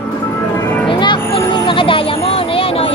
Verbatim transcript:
Yun na, kunin mo yung mga diamond. Ayan, o.